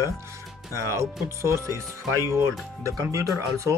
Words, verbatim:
uh, output source is five volt. The computer also